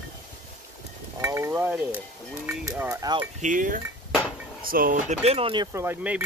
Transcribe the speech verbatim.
Alrighty, we are out here. So they've been on here for like maybe